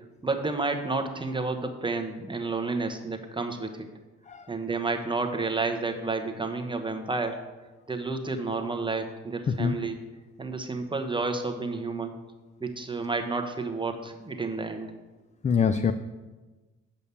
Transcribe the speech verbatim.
but they might not think about the pain and loneliness that comes with it. And they might not realize that by becoming a vampire, they lose their normal life, their family, and the simple joys of being human, which uh, might not feel worth it in the end. Yes, yeah.